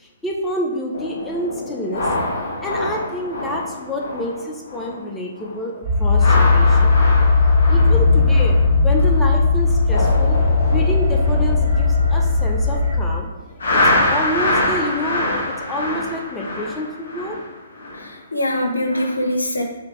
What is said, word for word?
He found beauty in stillness, and I think that's what makes his poem relatable across generation. Even today, when the life feels stressful, reading daffodils gives a sense of calm. It's almost the you know, it's almost like meditation through word. Yeah, beautifully said.